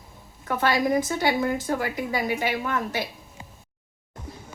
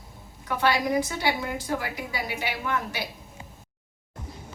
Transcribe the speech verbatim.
ఒక five minutes ten minutes పట్టిద్దండి time, అంతే.